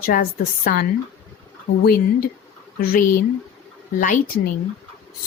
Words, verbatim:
as the sun, wind, rain, lightning,